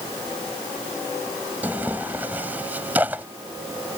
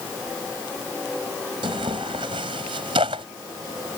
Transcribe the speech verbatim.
(no speech)